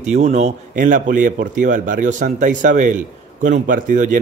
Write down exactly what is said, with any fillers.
veintiuno en la Polideportiva del barrio Santa Isabel, con un partido lleno